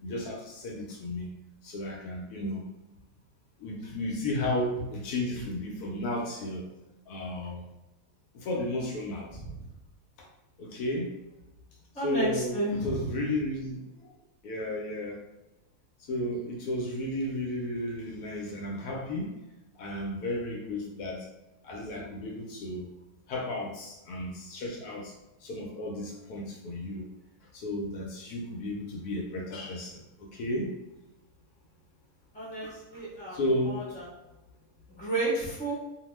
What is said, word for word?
You just have to send it to me so that I can, you know, we, we see how the changes will be from now till um, before the months run out. Okay, so Honestly. it was really, really, yeah, yeah. So it was really, really, really, really nice, and I'm happy, and I'm very, very grateful that at least I could be able to help out and stretch out some of all these points for you, so that you could be able to be a better person. Okay, Honestly, I'm more so than grateful